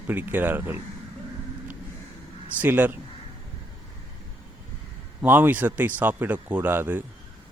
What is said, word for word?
பிடிக்கிறார்கள். சிலர் மாமிசத்தை சாப்பிடக்கூடாது,